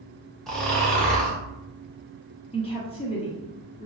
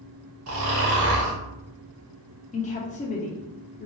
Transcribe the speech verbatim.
In captivity